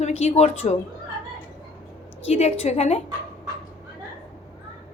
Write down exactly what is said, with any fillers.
তুমি কি করছো? কি দেখছো এখানে?